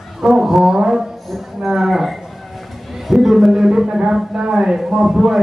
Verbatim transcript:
ก็ขอนะพี่บุญบรรลือฤทธิ์นะครับได้มอบถ้วย